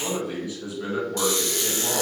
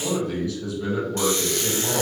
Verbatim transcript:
One of these has been at work in law.